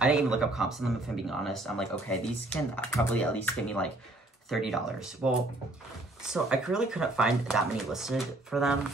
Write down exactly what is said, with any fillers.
I didn't even look up comps on them, if I'm being honest. I'm like, okay, these can probably at least get me like thirty dollars. Well, so I really couldn't find that many listed for them.